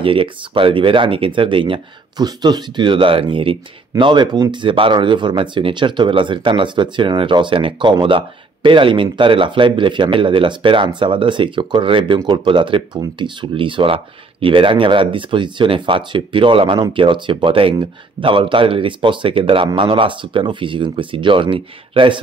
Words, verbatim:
Ieri ex squadra di Verani, che in Sardegna fu sostituito da Ranieri. Nove punti separano le due formazioni e certo per la Salernitana la situazione non è rosea né comoda. Per alimentare la flebile fiammella della speranza va da sé che occorrerebbe un colpo da tre punti sull'isola. Liverani avrà a disposizione Fazio e Pirola, ma non Pierozzi e Boateng, da valutare le risposte che darà Manolas sul piano fisico in questi giorni. Resta